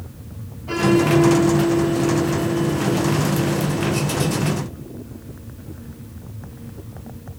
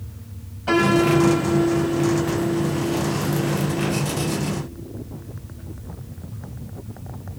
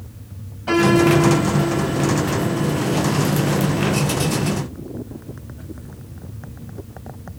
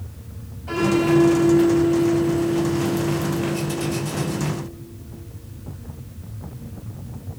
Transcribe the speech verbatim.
(no speech)